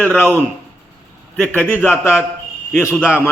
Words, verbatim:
राहून ते कधी जातात हे सुद्धा आम्हाला